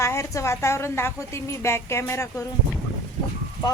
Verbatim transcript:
बाहेरचं वातावरण दाखवते मी बॅक कॅमेरा करून.